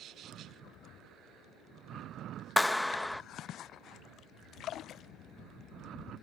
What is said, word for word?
(no speech)